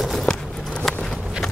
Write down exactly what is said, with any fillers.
(no speech)